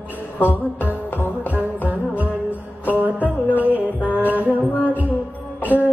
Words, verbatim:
ขอตั้งขอตั้งสารวันขอตั้งหน่อยสารวัน